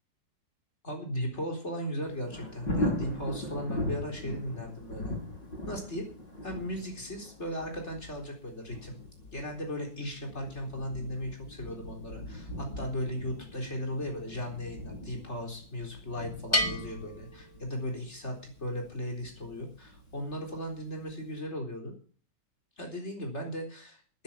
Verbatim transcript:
Abi Deep House falan güzel gerçekten. Yani Deep House falan ben bir ara şeyde dinlerdim böyle. Nasıl diyeyim? Hem müziksiz böyle arkadan çalacak böyle ritim. Genelde böyle iş yaparken falan dinlemeyi çok seviyordum onları. Hatta böyle YouTube'da şeyler oluyor ya, böyle canlı yayınlar. Deep House Music Live falan yazıyor böyle. Ya da böyle iki saatlik böyle playlist oluyor. Onları falan dinlemesi güzel oluyordu. Ya dediğin gibi ben de